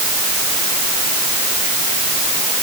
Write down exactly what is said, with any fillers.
(no speech)